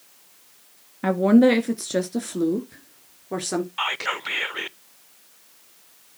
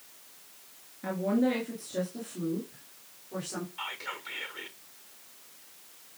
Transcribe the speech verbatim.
I wonder if it's just a fluke or some. I can hear it.